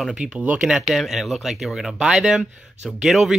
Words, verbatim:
of people looking at them and it looked like they were gonna buy them. So get over